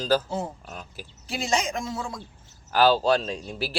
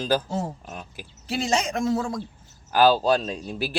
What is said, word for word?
Do? Oo. Okay. Kini lahi ra mo mag aw kon, bigyan